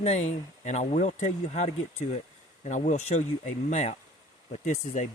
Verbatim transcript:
name, and I will tell you how to get to it, and I will show you a map. But this is a